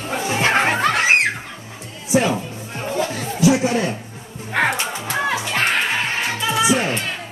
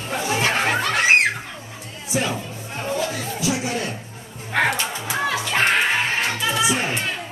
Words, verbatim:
Céu. Jacaré. Céu.